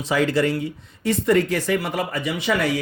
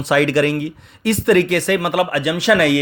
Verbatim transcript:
Side करेंगी। इस तरीके से मतलब अजम्पशन है ये